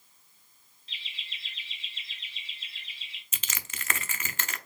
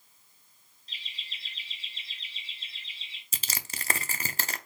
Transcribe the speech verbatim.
(no speech)